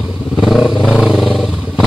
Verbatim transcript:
(no speech)